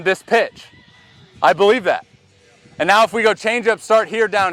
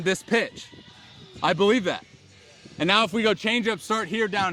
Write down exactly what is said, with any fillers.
this pitch. I believe that. And now if we go change up, start here down